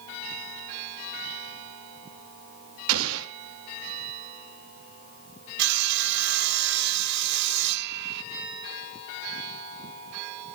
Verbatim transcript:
(no speech)